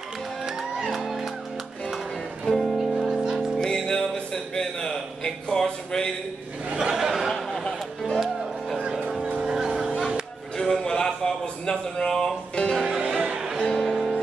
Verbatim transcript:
Me and Elvis had been uh, incarcerated for doing what I thought was nothing wrong.